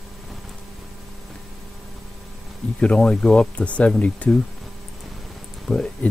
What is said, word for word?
you could only go up to seventy-two, but it